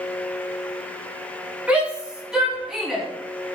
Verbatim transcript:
(no speech)